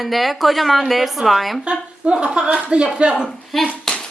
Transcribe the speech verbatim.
Ben de kocaman dev slime. Bunu kapak altında yapıyorum. Heh.